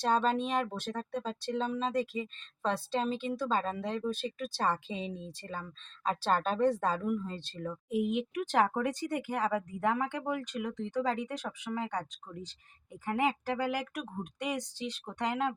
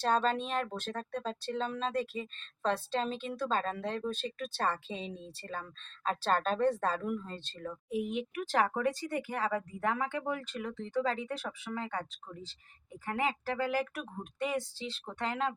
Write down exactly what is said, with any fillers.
চা বানিয়ে আর বসে থাকতে পারছিলাম না দেখে ফার্স্টে আমি কিন্তু বারান্দায় বসে একটু চা খেয়ে নিয়েছিলাম, আর চাটা বেশ দারুণ হয়েছিল। এই একটু চা করেছি দেখে আবার দিদা আমাকে বলছিল, তুই তো বাড়িতে সবসময় কাজ করিস, এখানে একটা বেলা একটু ঘুরতে এসছিস, কোথায় না